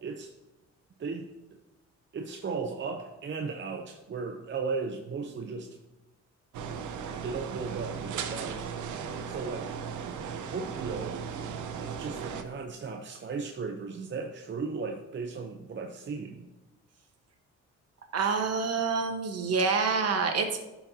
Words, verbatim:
it's they it sprawls up and out, where L A is mostly just they don't build up. So like Tokyo is just like non-stop skyscrapers. Is that true? Like based on what I've seen? Um, yeah, it's